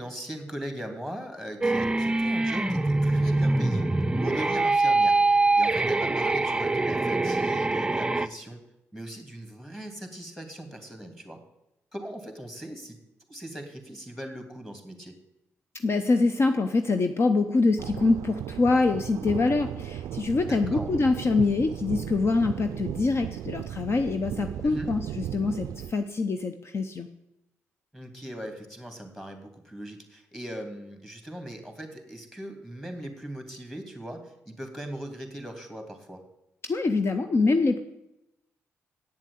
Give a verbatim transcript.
Une ancienne collègue à moi, heu, qui a quitté un job qui était très bien payé pour devenir infirmière et en fait, elle m'a parlé, tu vois, de la fatigue, de la pression, mais aussi d'une vraie satisfaction personnelle, tu vois? Comment, en fait, on sait si tous ces sacrifices, ils valent le coup dans ce métier? Bah, ça, c'est simple, en fait, ça dépend beaucoup de ce qui compte pour toi et aussi de tes valeurs. Si tu veux, tu as beaucoup D'accord. d'infirmiers qui disent que voir l'impact direct de leur travail, et ben, ça Mmh. compense justement cette fatigue et cette pression. OK, ouais, effectivement, ça me paraît beaucoup plus logique et hem, justement, mais en fait, est-ce que même les plus motivés, tu vois, ils peuvent quand même regretter leur choix parfois? Oui, évidemment, même les